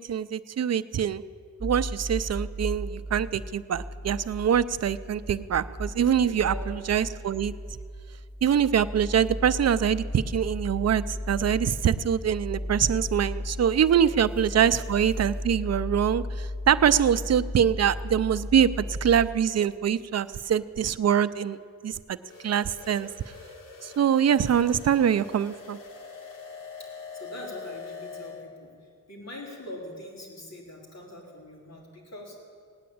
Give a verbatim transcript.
It's a two-way thing. Once you say something, you can't take it back. There are some words that you can't take back because even if you apologize for it, even if you apologize, the person has already taken in your words. That's already settled in in the person's mind. So even if you apologize for it and say you are wrong, that person will still think that there must be a particular reason for you to have said this word in this particular sense. So yes, I understand where you're coming from. So that's what I usually tell people. Be mindful of the things you say that comes out from your mouth because